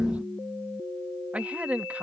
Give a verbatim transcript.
I hadn't